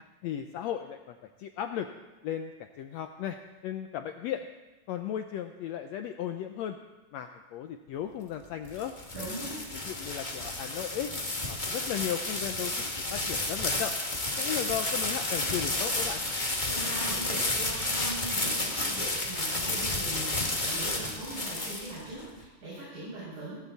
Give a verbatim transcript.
thì xã hội lại còn phải chịu áp lực lên cả trường học này, lên cả bệnh viện. Còn môi trường thì lại dễ bị ô nhiễm hơn, mà thành phố thì thiếu không gian xanh nữa. Ví dụ như là kiểu ở Hà Nội ấy, rất là nhiều không gian đô thị phát triển rất là chậm, cũng là do cái mối hạ tầng chưa được tốt các bạn. Để phát triển bền vững.